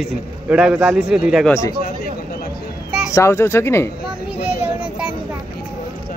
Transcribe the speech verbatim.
एउटाको चालीस र दुईटाको अस्सी। चाउचाउ छ कि नै?